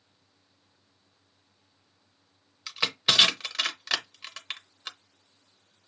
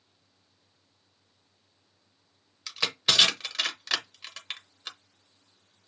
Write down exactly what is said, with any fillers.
(no speech)